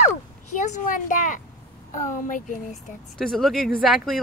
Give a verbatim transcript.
Oh, here's one that, oh my goodness, that's... Does it look exactly